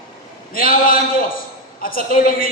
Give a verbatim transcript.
Niawa ang Diyos at sa tulong ninyo